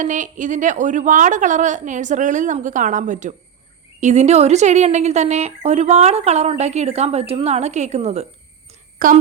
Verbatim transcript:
തന്നെ ഇതിൻ്റെ ഒരുപാട് കളറ് നഴ്സറികളിൽ നമുക്ക് കാണാൻ പറ്റും. ഇതിൻ്റെ ഒരു ചെടി ഉണ്ടെങ്കിൽ തന്നെ ഒരുപാട് കളർ ഉണ്ടാക്കി എടുക്കാൻ പറ്റും എന്നാണ് കേൾക്കുന്നത്.